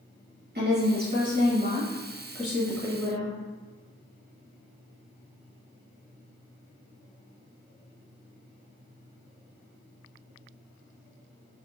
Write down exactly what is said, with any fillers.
And isn't his first name Mark? Pursued the pretty widow.